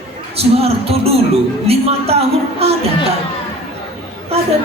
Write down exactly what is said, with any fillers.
Soeharto dulu lima tahun ada tak? Ada